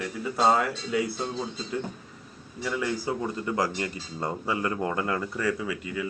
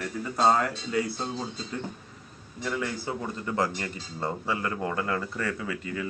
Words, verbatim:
ഇതിൻ്റെ താഴെ ലേസൊക്കെ കൊടുത്തിട്ട് ഇങ്ങനെ ലേസൊക്കെ കൊടുത്തിട്ട് ഭംഗിയാക്കിയിട്ടുണ്ടാവും. നല്ലൊരു മോഡലാണ്. Crepe material